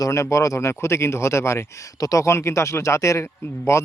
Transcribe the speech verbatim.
ধরনের বড় ধরনের ক্ষতি কিন্তু হতে পারে। তো তখন কিন্তু আসলে জাতের বদ